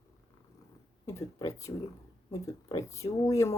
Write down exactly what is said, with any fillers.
Ми тут працюємо. Ми тут працюємо.